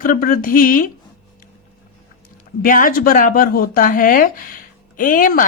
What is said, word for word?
चक्रवृद्धि ब्याज बराबर होता है ए